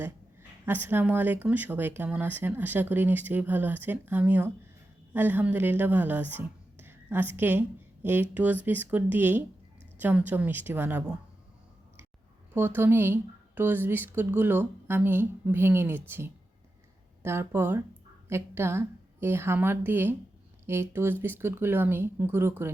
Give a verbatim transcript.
আসসালামু আলাইকুম, সবাই কেমন আছেন? আশা করি নিশ্চয়ই ভালো আছেন। আমিও আলহামদুলিল্লাহ ভালো আছি। আজকে এই টোস্ট বিস্কুট দিয়েই চমচম মিষ্টি বানাবো। প্রথমেই টোস্ট বিস্কুটগুলো আমি ভেঙে নিচ্ছি। তারপর একটা এই হামার দিয়ে এই টোস্ট বিস্কুটগুলো আমি গুঁড়ো করে